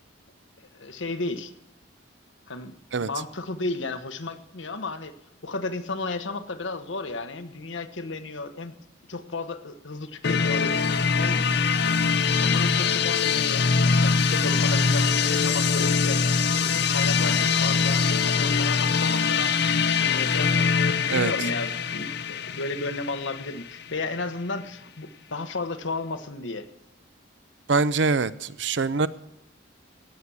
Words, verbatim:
şey değil. Hani Evet. mantıklı değil yani hoşuma gitmiyor ama hani bu kadar insanla yaşamak da biraz zor yani. Hem dünya kirleniyor hem çok fazla hı- hızlı tükeniyoruz. Hem ekonomi çok devam ediyor. Yani ülkede bu kadar insan yaşamak zor iken kaynaklar çok fazla. Bunun daha aksamasına sebep oluyor. Bilmiyorum Evet. ya böyle bir önlem alınabilir mi? Veya en azından bu daha fazla çoğalmasın diye. Bence evet. Şöyle